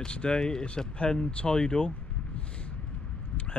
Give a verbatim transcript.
Today is a Penn Tidal